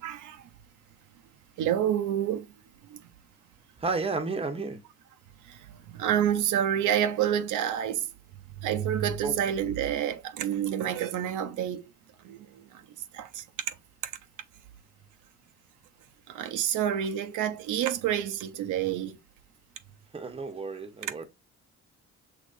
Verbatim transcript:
Hello. Hi, yeah, I'm here. I'm here. I'm sorry. I apologize. I forgot to Oh, silence the um, the microphone. I hope they don't notice that. I sorry. The cat is crazy today. no worries, no worries.